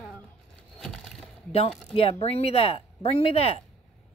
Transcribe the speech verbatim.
Don't, yeah, bring me that. Bring me that.